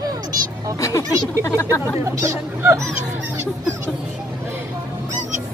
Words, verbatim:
Okay.